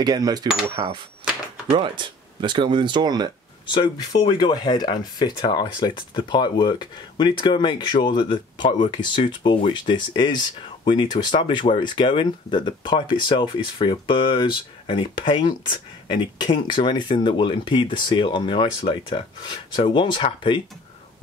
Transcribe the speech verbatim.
again, most people will have. Right, let's get on with installing it. So before we go ahead and fit our isolator to the pipework, we need to go and make sure that the pipework is suitable, which this is. We need to establish where it's going, that the pipe itself is free of burrs, any paint, any kinks or anything that will impede the seal on the isolator. So once happy,